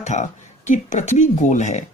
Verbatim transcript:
था कि पृथ्वी गोल है